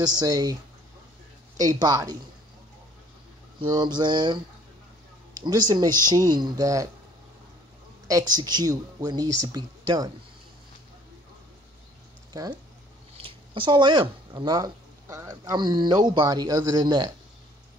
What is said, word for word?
just say a body. You know what I'm saying? I'm just a machine that execute what needs to be done. Okay? That's all I am. I'm not, I, I'm nobody other than that.